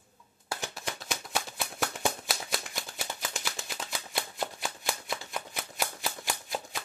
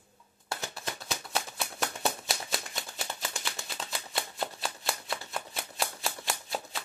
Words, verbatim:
(no speech)